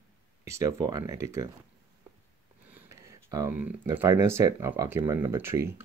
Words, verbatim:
is therefore unethical. Um, the final set of argument number three,